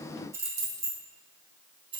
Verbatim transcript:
(no speech)